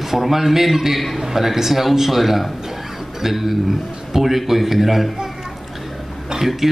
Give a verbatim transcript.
formalmente para que sea uso de la, del público en general. Yo quiero